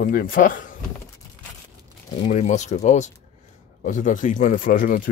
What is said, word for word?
von dem Fach. Holen wir die Maske raus. Also da kriege ich meine Flasche natürlich